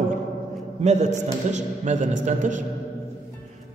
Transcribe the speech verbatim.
ماذا تستنتج؟ ماذا نستنتج؟